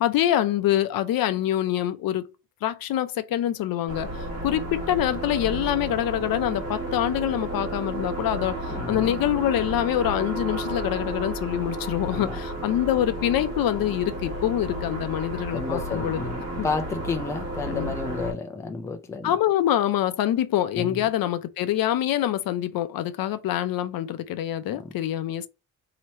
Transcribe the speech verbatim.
அதே அன்பு, அதே அந்யோன்யம் ஒரு ஃபிராக்ஷன் ஆஃப் செகண்ட்ன்னு சொல்லுவாங்க. குறிப்பிட்ட நேரத்தில எல்லாமே கட கட கடன்னு அந்த பத்து ஆண்டுகள் நம்ம பார்க்காம இருந்தா கூட, அத அந்த நிகழ்வுகள் எல்லாமே ஒரு அஞ்சு நிமிஷத்தில கட கட கடன்னு சொல்லி முடிச்சுருவோம். அந்த ஒரு பிணைப்பு வந்து இருக்கு. இப்பவும் இருக்கு அந்த மனிதர்கள ரொம்ப பார்க்கும் பொழுது. சரிங்க. பார்த்துருக்கீங்களா? இப்ப அந்த மாரி உங்க அனுபவத்துல? ஆமா, ஆமா, ஆமா. சந்திப்போம். ம். எங்கேயாவது நமக்கு தெரியாமயே நம்ம சந்திப்போம். அதுக்காக பிளான்லாம் பண்றது கிடையாது. ஆ. தெரியாமயே